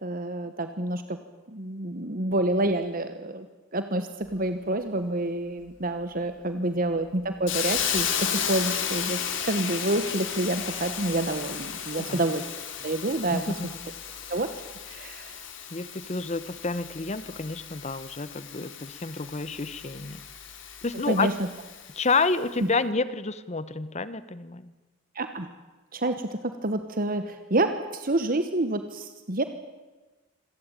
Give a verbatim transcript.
э, так немножко, м, более лояльно, э, относятся к моим просьбам и, да, уже как бы делают не такой горячий, потихонечку идут. Как бы выучили клиента, поэтому я довольна. Я с удовольствием туда иду, да, присутствую в разговоре. Если ты уже постоянный клиент, то, конечно, да, уже как бы совсем другое ощущение. То есть, Ну, ну, а конечно. чай у тебя не предусмотрен, правильно я понимаю? А-а. Чай чё-то как-то вот, э, я всю жизнь вот с дет